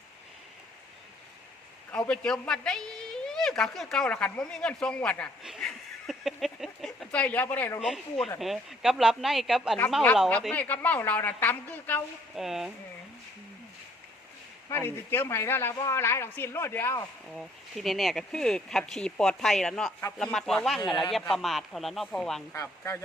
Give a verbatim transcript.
เอาไปเจิมวัดได้ก็คือเก่าละขันว่ามีเงินทรงวัดอ่ะใส่เหลือบ่ได้เราหลงปูน่ะกับรับในกับอันเมาเรารับในกับเมาเราน่ะตำคือเก่าเออมาดิสิเจิมให้แล้วล่ะบ่หลายดอกสิ้นโลดเดียวเออที่แน่ๆก็คือขับขี่ปลอดภัยแล้วเนาะระมัดระวังแล้วอย่าประมาทเท่านั้นเนาะพอวังครับ